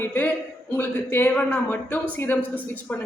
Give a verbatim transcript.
உங்களுக்கு தேவைன்னா மட்டும் சீரம்ஸ்க்கு ஸ்விட்ச் பண்ணுங்க.